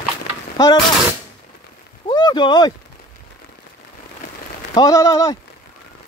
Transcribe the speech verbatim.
Thôi đâu đâu. Úi trời ơi. Thôi thôi thôi thôi.